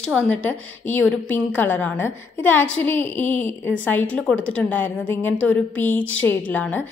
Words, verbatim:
Next വന്നിട്ട് ഈ ഒരു പിങ്ക് കളറാണ്. ഇത് ആക്ച്വലി ഈ സൈറ്റിൽ കൊടുത്തിട്ടുണ്ടായിരുന്നത് ഇങ്ങനത്തെ ഒരു പീച്ച് ഷെയ്ഡിലാണ്.